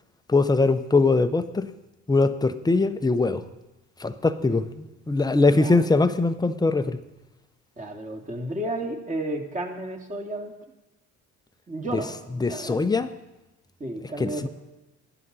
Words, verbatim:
Puedo sacar un poco de postre, unas tortillas y huevo. Fantástico. La, la Ya, eficiencia máxima en cuanto a refri. ya, pero ¿tendría ahí eh, carne de soya dentro? Yo ¿De, no, s- de ya, soya? sí, Es que carne de...